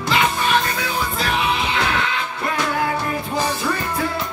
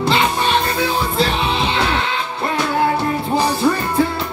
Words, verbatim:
(no speech)